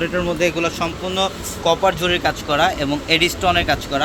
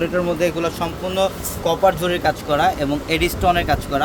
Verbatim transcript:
এটার মধ্যে এগুলো সম্পূর্ণ কপার জরির কাজ করা এবং এডি স্টোনের কাজ করা।